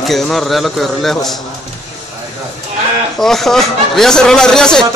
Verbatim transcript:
Que unos reales, que re lejos. Oh, oh. Ríase, Rola, ríase.